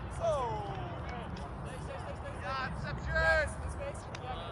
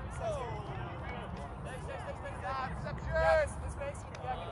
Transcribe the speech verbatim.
Oh! Stay, stay, stay, stay. Yeah, reception. Yeah, this space. Yeah,